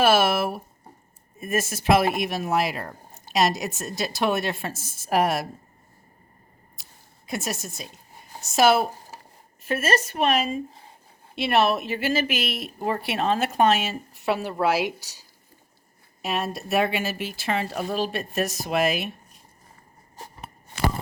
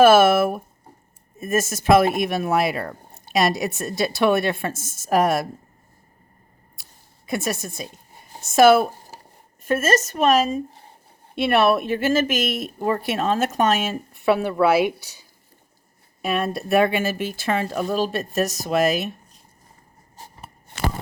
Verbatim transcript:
So this is probably even lighter, and it's a totally different uh, consistency. So for this one, you know, you're going to be working on the client from the right, and they're going to be turned a little bit this way.